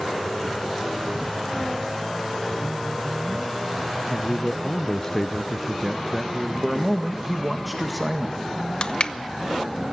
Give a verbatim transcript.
And we will almost able to forget that for a moment he watched her silently.